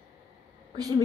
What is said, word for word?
Questi